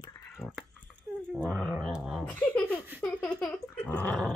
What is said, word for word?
Wow.